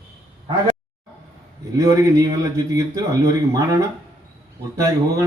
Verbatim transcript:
ಹಾಗಾಗಿ ಎಲ್ಲಿವರೆಗೆ ನೀವೆಲ್ಲ ಜೊತೆಗಿರ್ತೀರೋ ಅಲ್ಲಿವರೆಗೆ ಮಾಡೋಣ, ಒಟ್ಟಾಗಿ ಹೋಗೋಣ.